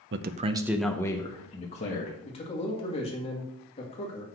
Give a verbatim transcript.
But the prince did not waver and declared, "We took a little provision and a cooker,